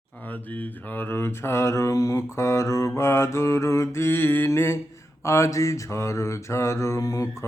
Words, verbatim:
আজি ঝড় ঝড় মুখর বাদর দিনে, আজি ঝড় ঝড় মুখর